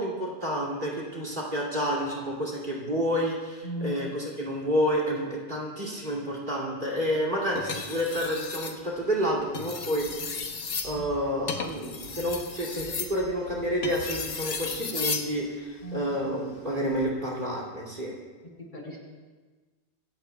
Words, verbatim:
importante che tu sappia già, diciamo, cose che vuoi, eh, cose che non vuoi, è, è tantissimo importante, e magari se pure per, diciamo, il rispetto dell'altro, prima o poi, uh, se, non, se, se sei sicura di non cambiare idea su, diciamo, questi punti, uh, magari è meglio parlarne, sì.